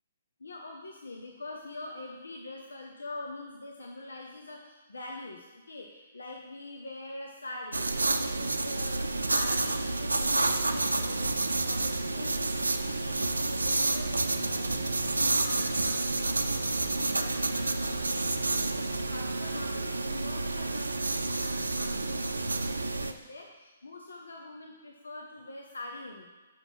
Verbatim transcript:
Yeah, obviously, because here every dress culture means they symbolizes a values. Okay, like we wear a sari. It is uh, in sari we symbolize our historical things. Whenever we wear a sari, we symbolize our culture. And culture not and not in the sense that in our, in our country, in our country as well, most of the women prefer to wear sari only.